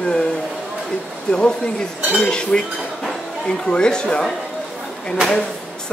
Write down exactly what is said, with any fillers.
Uh, it, the whole thing is Jewish week in Croatia, and I have